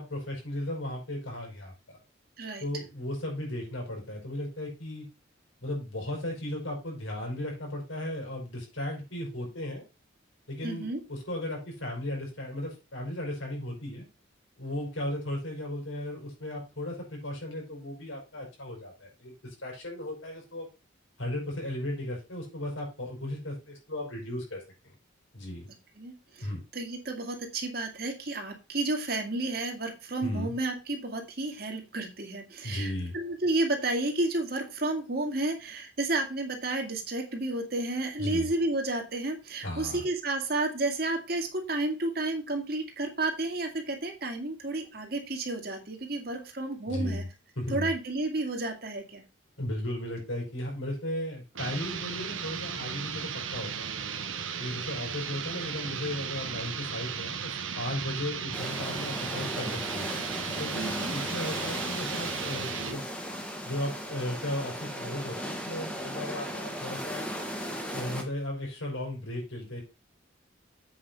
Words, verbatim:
Professionalism वहाँ पे कहाँ गया आपका? राइट। तो वो सब भी देखना पड़ता है। तो मुझे लगता है कि मतलब बहुत सारी चीज़ों का आपको ध्यान भी रखना पड़ता है और डिस्ट्रैक्ट भी होते हैं, हुँ, लेकिन हुँ। उसको अगर आपकी फैमिली अंडरस्टैंड मतलब फैमिली से अंडरस्टैंडिंग होती है, वो क्या होता है थोड़े से क्या बोलते हैं, अगर उसमें आप थोड़ा-सा प्रिकॉशन है तो वो भी आपका अच्छा हो जाता है। लेकिन डिस्ट्रैक्शन होता है उसको आप हंड्रेड परसेंट एलिमिनेट नहीं कर सकते, उसको बस आप को कोशिश कर सकते हैं इसको आप रिड्यूस कर सकते हैं। जी। ओके। हुँ, तो ये तो बहुत अच्छी बात है कि आपकी जो फैमिली है वर्क फ्रॉम होम हुँ। में आपकी बहुत ही हेल्प करती है। तो जी। फिर मुझे ये बताइए कि जो वर्क फ्रॉम होम है, जैसे आपने बताया डिस्ट्रैक्ट भी होते हैं, जी। लेज़ी भी हो जाते हैं, उसी हाँ। के साथ-साथ जैसे आप क्या इसको टाइम टू टाइम कंप्लीट कर पाते हैं या फिर कहते हैं टाइमिंग थोड़ी आगे-पीछे हो जाती है क्योंकि वर्क फ्रॉम होम जी। है, थोड़ा डिले भी हो जाता है क्या? बिल्कुल, मुझे लगता है कि हाँ, मतलब इसमें टाइमिंग बोलिए तो थोड़ा-सा आगे-पीछे तो पक्का होता है। कि जैसे ऑफ़िस में होता है ना कि मुझे अगर नाइन टू फ़ाइव है, तो पाँच बजे एग्ज़ैक्ट आप ऑफ़िस का निकलिए। तो हुँ, हुँ। उसमें होता है कि जैसे अ, मतलब जो आप अ, का ऑफ़िस टाइमिंग होता है, तो अगर आप थोड़ा-सा अ, जैसे आप एक्स्ट्रा लॉन्ग ब्रेक लेते हैं